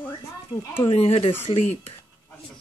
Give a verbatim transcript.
Putting her to sleep.